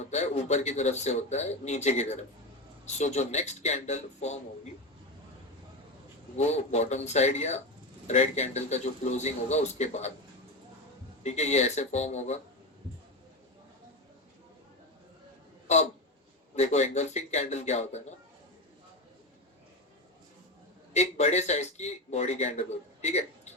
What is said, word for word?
होता है ऊपर की तरफ से होता है नीचे की तरफ। सो so, जो नेक्स्ट कैंडल फॉर्म होगी वो बॉटम साइड या रेड कैंडल का जो क्लोजिंग होगा उसके बाद, ठीक है, ये ऐसे फॉर्म होगा। अब देखो एंगल्फिंग कैंडल क्या होता है ना, एक बड़े साइज की बॉडी कैंडल होती है, ठीक है।